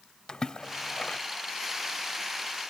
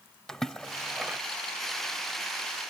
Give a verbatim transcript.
(no speech)